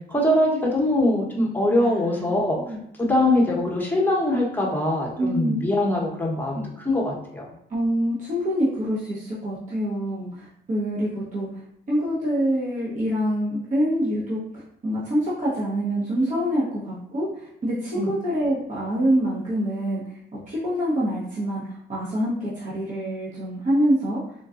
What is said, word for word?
거절하기가 너무 좀 어려워서 아. 부담이 되고 그리고 실망을 할까 봐 좀 음. 미안하고 그런 마음도 큰 것 같아요. 어 충분히 그럴 수 있을 것 같아요. 그리고 또 친구들이랑은 유독 뭔가 참석하지 않으면 좀 서운해할 것 같고 근데 음. 친구들의 마음만큼은 어 피곤한 건 알지만 와서 함께 자리를 좀 하면서